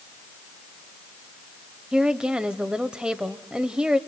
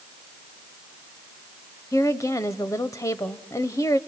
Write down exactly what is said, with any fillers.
Here again is the little table, and here